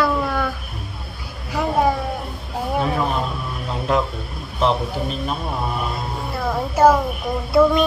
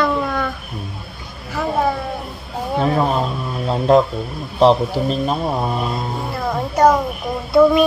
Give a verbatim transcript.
Nó non lần đó của tàu của tụi mình nó là non tàu của tụi mình